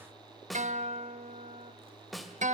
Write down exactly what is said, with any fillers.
(no speech)